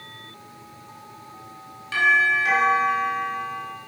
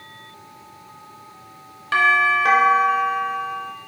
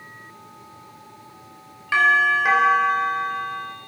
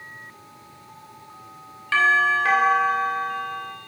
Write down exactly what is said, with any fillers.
(no speech)